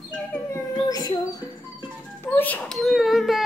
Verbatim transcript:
Муся, пушки, мама.